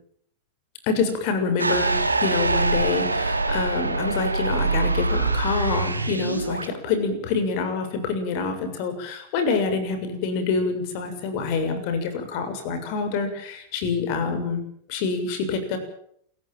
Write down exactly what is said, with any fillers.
I just kind of remember, you know, one day, um, I was like, you know, I gotta give her a call, you know, so I kept putting putting it off and putting it off until one day I didn't have anything to do, and so I said, well, hey, I'm gonna give her a call. So I called her. She um she she picked up